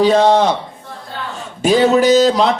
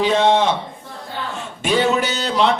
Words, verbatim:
దేవుడే మాట